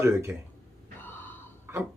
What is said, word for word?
이렇게 한